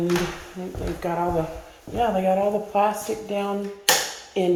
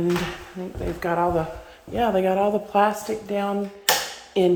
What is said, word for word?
And I think they've got all the, yeah, they got all the plastic down